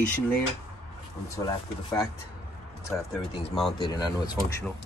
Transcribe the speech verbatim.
layer until after the fact, until after everything's mounted and I know it's functional.